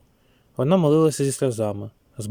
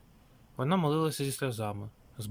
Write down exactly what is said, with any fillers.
Вона молилася зі сльозами.